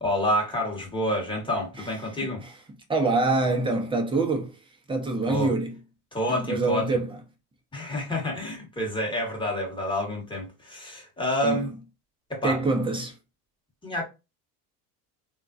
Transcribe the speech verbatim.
Olá, Carlos, boas. Então, tudo bem contigo? Olá, então, está tudo? Está tudo bem, Estou Yuri? estou ótimo, Depois de estou algum ótimo. tempo, pá. Pois é, é verdade, é verdade, há algum tempo. Então, Ahm, o que é que epá, contas? tinha